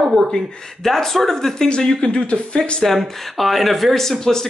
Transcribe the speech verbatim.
working. That's sort of the things that you can do to fix them uh, in a very simplistic